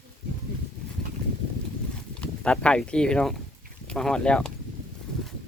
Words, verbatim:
ตัดผ่าอีกที่พี่น้องมาหอดแล้ว